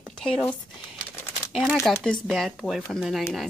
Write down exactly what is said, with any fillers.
potatoes. And I got this bad boy from the ninety-nine